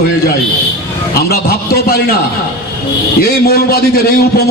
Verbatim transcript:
হয়ে যায়। আমরা ভাবতেও পারি না এই মৌলবাদীদের এই উপ